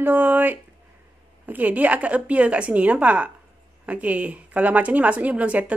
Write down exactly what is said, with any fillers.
Load. Okey, dia akan appear kat sini, nampak? Okey, kalau macam ni maksudnya belum settle